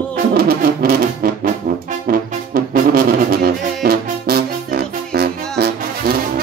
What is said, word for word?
(no speech)